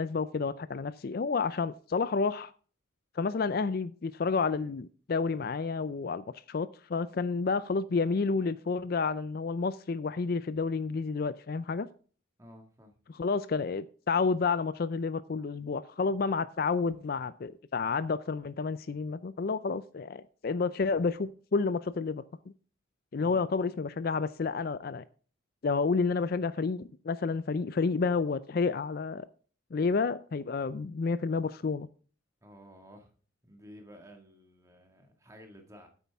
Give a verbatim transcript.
الناس بقى وكده واضحك على نفسي، هو عشان صلاح راح، فمثلا اهلي بيتفرجوا على الدوري معايا وعلى الماتشات، فكان بقى خلاص بيميلوا للفرجه على ان هو المصري الوحيد اللي في الدوري الانجليزي دلوقتي، فاهم حاجه؟ اه فاهم. خلاص كان التعود بقى على ماتشات الليفر كل اسبوع، خلاص بقى مع التعود مع بتاع عدى اكتر من ثماني سنين مثلا، فاللي هو خلاص يعني بقيت بتش- بشوف كل ماتشات الليفر، اللي هو يعتبر اسمي بشجعها. بس لا، انا انا لو هقول ان انا بشجع فريق مثلا، فريق فريق بقى واتحرق على ليه بقى، هيبقى مية في المية برشلونة. اه دي بقى ال- الحاجة اللي تزعل.